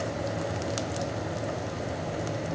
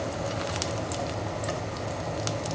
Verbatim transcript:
(no speech)